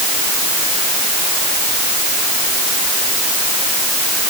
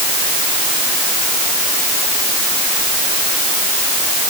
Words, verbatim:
(no speech)